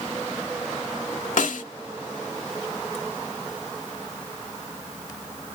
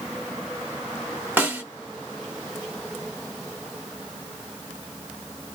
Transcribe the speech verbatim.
(no speech)